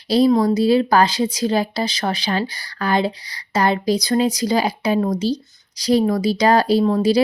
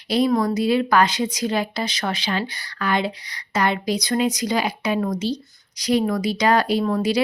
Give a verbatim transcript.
এই মন্দিরের পাশে ছিল একটা শ্মশান আর তার পেছনে ছিল একটা নদী সেই নদীটা এই মন্দিরের